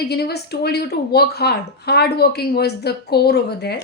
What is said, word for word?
The universe told you to work hard. Hard working was the core over there.